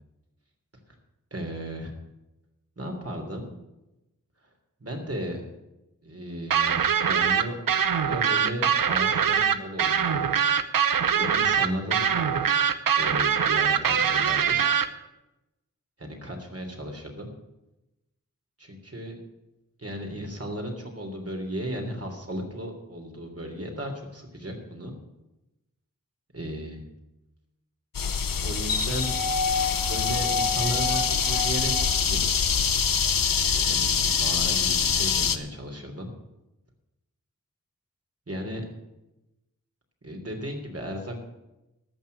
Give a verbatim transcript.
Ee, Ne yapardım? Ben de ee, böyle böyle anlattıklarım böyle oldu. Böyle insanlardan ee, ziyarete giderdim. Yani kaçmaya çalışırdım. Çünkü yani insanların çok olduğu bölgeye, yani hastalıklı olduğu bölgeye daha çok sıkacak bunu. Ee, O yüzden böyle insanların az olduğu bir yere gidip işte ne bileyim bir mağara gibi bir şey bulmaya çalışırdım. Yani e, dediğin gibi erzak